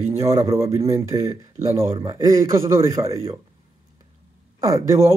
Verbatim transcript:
ignora probabilmente la norma. E cosa dovrei fare io? Ah, devo